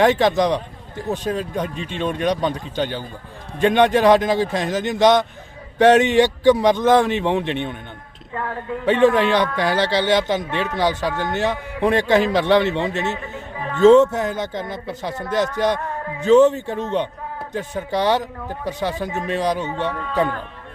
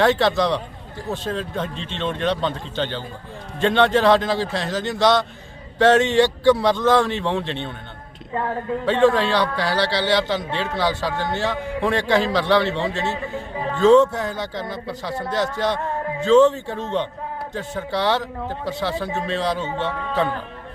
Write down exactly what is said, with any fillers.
ਹੀ ਕਰਦਾ ਵਾ ਤੇ ਉਸੇ ਵੇਲੇ ਜੀਟੀ ਰੋਡ ਜਿਹੜਾ ਬੰਦ ਕੀਤਾ ਜਾਊਗਾ। ਜਿੰਨਾ ਚਿਰ ਸਾਡੇ ਨਾਲ ਕੋਈ ਫੈਸਲਾ ਨਹੀਂ ਹੁੰਦਾ ਪੈਲੀ ਇੱਕ ਮਰਲਾ ਵੀ ਨਹੀਂ ਵਾਹੁਣ ਦੇਣੀ ਹੁਣ ਇਹਨਾਂ ਨੂੰ। ਪਹਿਲੋਂ ਤਾਂ ਅਸੀਂ ਆਹ ਫੈਸਲਾ ਕਰ ਲਿਆ ਤੁਹਾਨੂੰ ਡੇਢ ਕਨਾਲ ਛੱਡ ਦਿੰਦੇ ਹਾਂ, ਹੁਣ ਇੱਕ ਅਸੀਂ ਮਰਲਾ ਵੀ ਨਹੀਂ ਵਾਹੁਣ ਦੇਣੀ। ਜੋ ਫੈਸਲਾ ਕਰਨਾ ਪ੍ਰਸ਼ਾਸਨ ਦੇ ਹੱਥ ਆ, ਜੋ ਵੀ ਕਰੂਗਾ ਤੇ ਸਰਕਾਰ ਤੇ ਪ੍ਰਸ਼ਾਸਨ ਜ਼ਿੰਮੇਵਾਰ ਹੋਊਗਾ। ਧੰਨਵਾਦ।